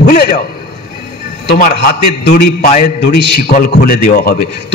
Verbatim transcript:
ভুলে যাও। তোমার হাতের দড়ি, পায়ের দড়ি, শিকল খুলে দেওয়া হবে।